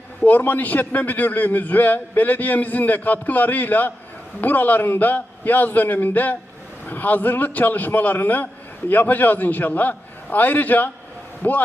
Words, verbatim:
Orman İşletme Müdürlüğümüz ve belediyemizin de katkılarıyla buralarında yaz döneminde hazırlık çalışmalarını yapacağız inşallah. Ayrıca bu